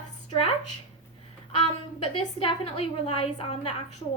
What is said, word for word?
stretch, um, but this definitely relies on the actual